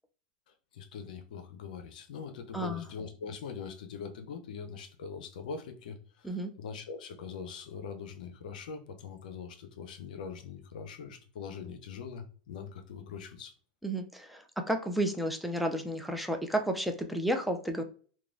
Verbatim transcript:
Не стоит о них плохо говорить. Ну, вот это был А. девяносто восьмой девяносто девятый год, и я, значит, оказался там в Африке. Мгм. Поначалу всё казалось радужно и хорошо, потом оказалось, что это вовсе не радужно и не хорошо, и что положение тяжелое, надо как-то выкручиваться. Мгм. А как выяснилось, что не радужно, не хорошо? И как вообще ты приехал? Ты го